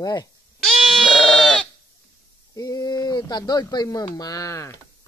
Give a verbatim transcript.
Ué. Eita, doido pra ir mamar.